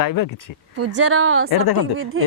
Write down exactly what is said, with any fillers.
କିଛି ପୂଜାର ସଠିକ ବିଧି